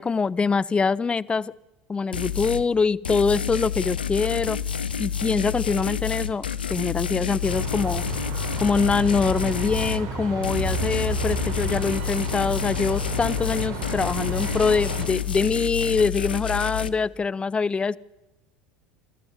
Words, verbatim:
como demasiadas metas como en el futuro y todo esto es lo que yo quiero y piensa continuamente en eso, te genera ansiedad, o sea, empiezas como, como no, no duermes bien, ¿cómo voy a hacer? Pero es que yo ya lo he intentado, o sea, llevo tantos años trabajando en pro de, de, de mí, de seguir mejorando, de adquirir más habilidades,